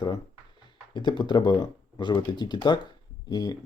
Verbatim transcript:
І типу треба живити тільки так. І